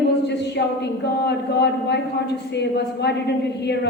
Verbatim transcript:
was just shouting, God, God, why can't you save us? Why didn't you hear us?